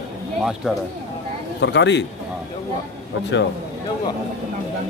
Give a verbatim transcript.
Master है सरकारी। हाँ। अच्छा।